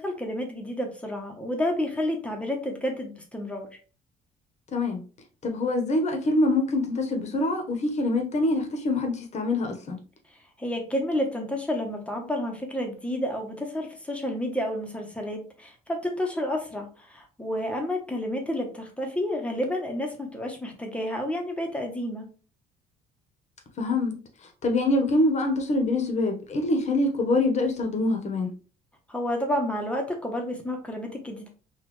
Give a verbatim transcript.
بتدخل كلمات جديدة بسرعة وده بيخلي التعبيرات تتجدد باستمرار. تمام. طب هو إزاي بقى كلمة ممكن تنتشر بسرعة وفي كلمات تانية تختفي ومحدش يستعملها أصلًا؟ هي الكلمة اللي بتنتشر لما بتعبر عن فكرة جديدة أو بتظهر في السوشيال ميديا أو المسلسلات فبتنتشر أسرع. وأما الكلمات اللي بتختفي غالبا الناس ما بتبقاش محتاجاها أو يعني بقت قديمة. فهمت. طب يعني لو كلمة بقى انتشرت بين الشباب، إيه اللي يخلي الكبار يبدأوا يستخدموها كمان؟ هو طبعا مع الوقت الكبار بيسمعوا الكلمات الجديدة